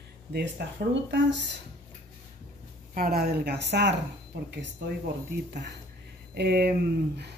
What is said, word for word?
de estas frutas para adelgazar, porque estoy gordita. Eh,